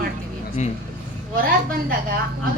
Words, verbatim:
ಮಾಡ್ತೀವಿ. ಹೊರಗೆ ಬಂದಾಗ